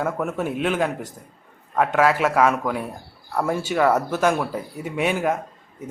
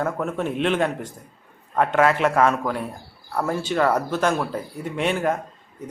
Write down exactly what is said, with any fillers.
కానీ కొన్ని కొన్ని ఇల్లులు కనిపిస్తాయి ఆ ట్రాక్లకు ఆనుకొని మంచిగా అద్భుతంగా ఉంటాయి. ఇది మెయిన్గా